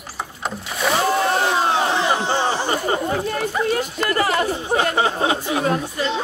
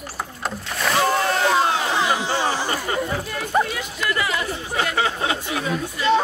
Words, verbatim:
Jeszcze raz, bo ja nie wróciłam.